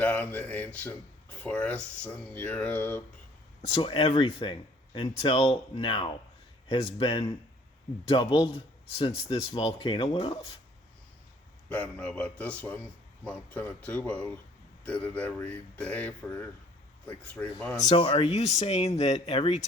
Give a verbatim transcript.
down the ancient forests in Europe. So everything until now has been doubled since this volcano went off? I don't know about this one. Mount Pinatubo did it every day for like three months. So are you saying that every